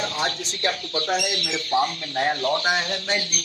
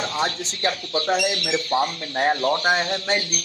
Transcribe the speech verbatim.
आज जैसे कि आपको पता है मेरे फार्म में नया लॉट आया है, मैं